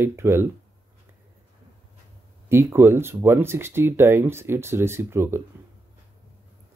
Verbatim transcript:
twelve equals one hundred sixty times its reciprocal.